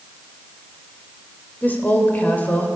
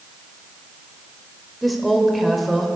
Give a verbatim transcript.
This old castle